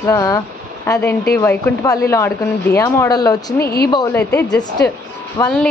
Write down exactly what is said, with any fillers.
అదేంటి వైకుంఠపల్లిలో ఆడుకునే దియా మోడల్లో వచ్చింది. ఈ బౌల్ అయితే జస్ట్ వన్